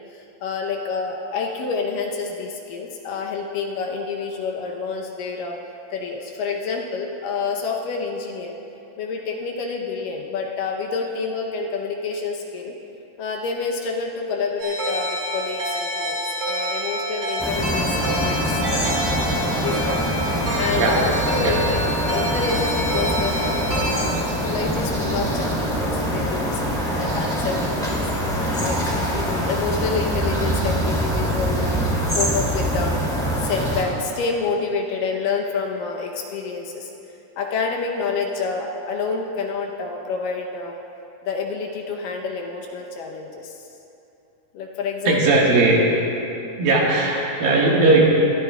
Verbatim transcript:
Uh, like uh, I Q enhances these skills, uh, helping uh, individual advance their uh, careers. For example, a software engineer may be technically brilliant, but uh, without teamwork and communication skill, uh, they may struggle to collaborate uh, with colleagues and clients. Uh, emotional intelligence uh, is uh, crucial, and uh, I Q en- encourages the personal development. Life is full of challenges, failures, and uncertainties. Uh, Emotional intelligence help individual uh, cope up with uh, setbacks, stay motivated, and learn from uh, experiences. Academic knowledge uh, alone cannot uh, provide uh, the ability to handle emotional challenges. Like for example, Exactly. Yeah. Yeah. You, you